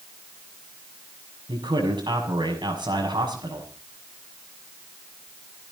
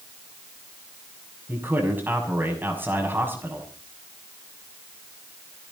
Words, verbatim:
He couldn't operate outside a hospital.